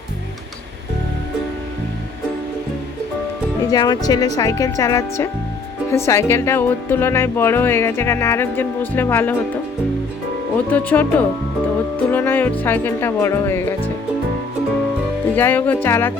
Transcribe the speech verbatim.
এই যে আমার ছেলে সাইকেল চালাচ্ছে, সাইকেলটা ওর তুলনায় বড় হয়ে গেছে, কারণ আরেকজন বসলে ভালো হতো, ও তো ছোট, তো ওর তুলনায় ওর সাইকেলটা বড় হয়ে গেছে। তো যাই হোক চালাচ্ছে।